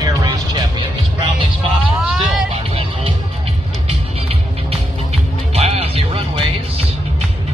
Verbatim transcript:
Air Race Champion is proudly sponsored still by Red Bull. Lousy runways.